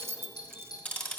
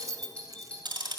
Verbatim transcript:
(no speech)